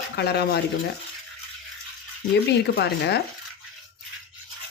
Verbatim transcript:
கலராக மாறிடுங்க. எப்படி இருக்குது பாருங்கள்.